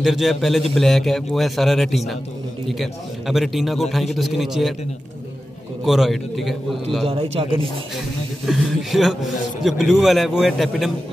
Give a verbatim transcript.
इधर जो है पहले जो ब्लैक है वो है सारा रेटिना, ठीक है। अब रेटिना को उठाएंगे तो उसके नीचे है कोरोइड, ठीक है। जो ब्लू वाला है वो है टेपिडम